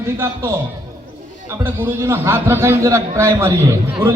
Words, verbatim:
આપતો આપણે ગુરુજીનો હાથ રખાવીને જરાક ટ્રાય મારીએ.